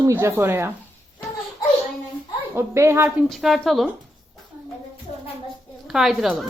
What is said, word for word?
olmayacak oraya. Aynen. O B harfini çıkartalım. Evet, sonradan başlayalım. Kaydıralım.